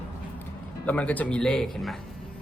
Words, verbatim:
แล้วมันก็จะมีเลขเห็นไหม